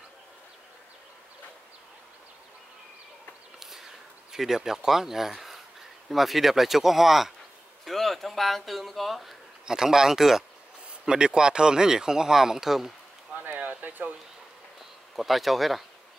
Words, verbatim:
Phi điệp đẹp quá nhỉ. Nhưng mà phi điệp lại chưa có hoa. Chưa, tháng ba tháng tư mới có. À, tháng ba tháng tư à? Mà đi qua thơm thế nhỉ, không có hoa mà cũng thơm. Hoa này là Tai Châu. Có Tai Châu hết à?